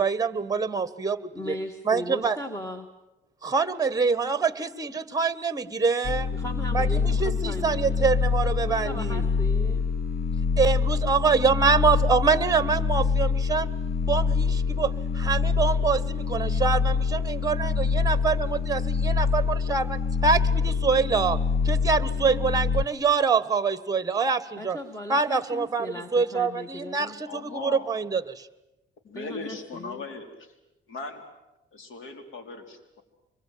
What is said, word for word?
وحیدم دنبال مافیا بود دیگه. من که خانم ریحان آقا کسی اینجا تایم نمیگیره؟ مگه میشه سی ثانیه ترن ما رو ببندی؟ امروز آقا یا من مافیا، آقا من نمیدونم، من مافیا میشم با هم هیچکی با همه با هم بازی میکنن، شهروند میشم انگار نه انگار. یه نفر به ما اصلا یه نفر ما رو شهروند تک میدی سهیلا، کسی از رو سهیل بلند کنه یار آخ آقای سهیل. آقای افشین جان هر وقت شما فهمیدی سهیل شهرونده یه نقش تو بگو برو پایین داداش. ولش کن آقای من سهیل رو کاورش